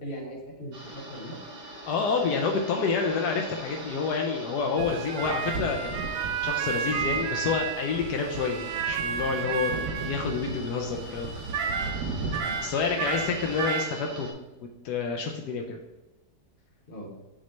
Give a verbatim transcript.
يعني اه اه يعني هو بيطمن يعني ان انا عرفت الحاجات دي. هو يعني هو هو لذيذ، هو على فكره يعني شخص لذيذ يعني، بس هو قليل الكلام شويه، مش من النوع اللي هو بياخد ويدي وبيهزر الكلام ده. بس هو يعني كان عايز يتاكد ان انا ايه استفدت وشفت الدنيا وكده. اه